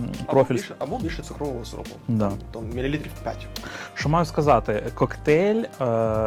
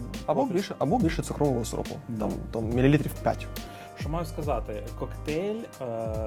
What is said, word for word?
Або більше, або більше цукрового сиропу. Да. Там мілілітрів п'ять. Що маю сказати, коктейль... Е